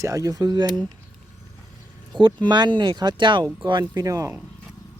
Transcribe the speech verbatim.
จะเอาอยู่เพื่อนขุดมันให้เขาเจ้าก่อนพี่น้อง